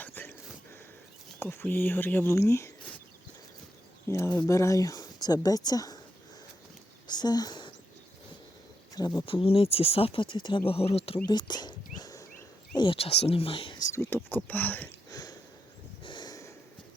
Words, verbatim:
Так, копує Ігор яблуні. Я вибираю, це беця. Все. Треба полуниці сапати, треба город робити. А я часу немає. Тут обкопали.